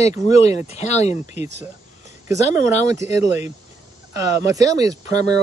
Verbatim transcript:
make really an Italian pizza. Because I remember when I went to Italy, uh, my family is primarily